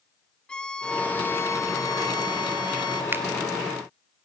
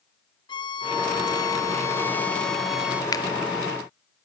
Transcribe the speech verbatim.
(no speech)